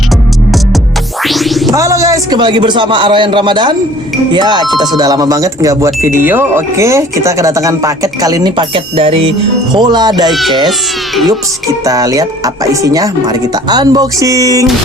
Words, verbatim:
Halo guys, kembali lagi bersama Aryan Ramadan. Ya, kita sudah lama banget nggak buat video. Oke, kita kedatangan paket. Kali ini paket dari Hola Diecast. Yups, kita lihat apa isinya. Mari kita unboxing.